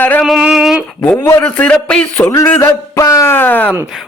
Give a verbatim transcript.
அறமும் ஒவ்வொரு சிறப்பை சொல்லுதப்பா.